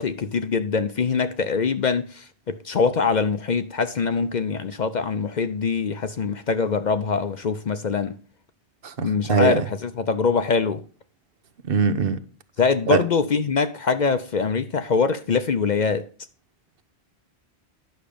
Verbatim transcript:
كتير جدا في هناك تقريبا. شواطئ على المحيط، حاسس ان انا ممكن يعني شواطئ على المحيط دي، حاسس إني محتاج اجربها او اشوف مثلا. مش عارف، ايوه. حاسسها تجربة حلوة. امم. زائد برضو في هناك حاجة في امريكا، حوار اختلاف الولايات.